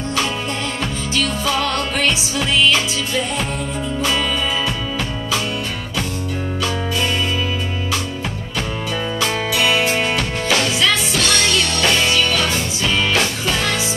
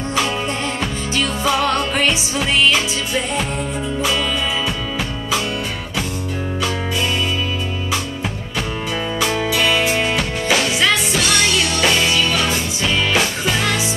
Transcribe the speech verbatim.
Then you fall gracefully into bed anymore.